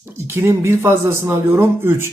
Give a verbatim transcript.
ikinin bir fazlasını alıyorum üç.